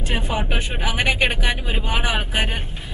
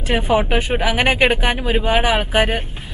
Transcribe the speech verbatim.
photoshoot അങ്ങനെയൊക്കെ എടുക്കാനും ഒരുപാട് ആൾക്കാർ